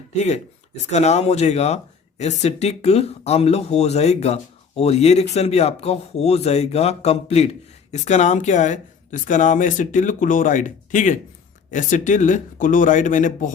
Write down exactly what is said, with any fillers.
ठीक है, इसका नाम हो जाएगा एसिटिक अम्ल हो जाएगा और ये रिएक्शन भी आपका हो जाएगा कंप्लीट। इसका नाम क्या है? तो इसका नाम है एसिटिल क्लोराइड। ठीक है, एसिटिल क्लोराइड मैंने बहुत